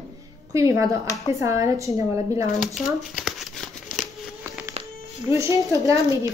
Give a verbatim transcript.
Qui mi vado a pesare, accendiamo la bilancia. duecento grammi di